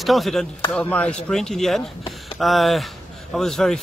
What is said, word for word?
Confident of my sprint in the end. Uh, I was very